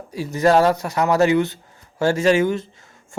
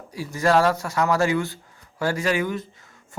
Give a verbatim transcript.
these are other some other use where these are used